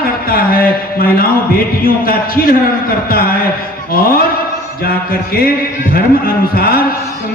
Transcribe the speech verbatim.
करता है, महिलाओं बेटियों का चीरहरण करता है और जाकर के धर्म अनुसार